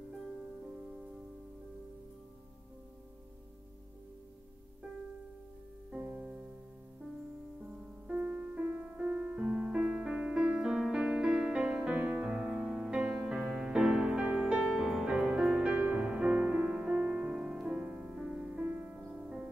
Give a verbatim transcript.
(no speech)